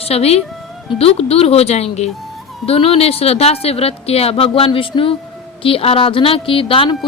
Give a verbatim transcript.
सभी दुख दूर हो जाएंगे। दोनों ने श्रद्धा से व्रत किया, भगवान विष्णु की आराधना की, दान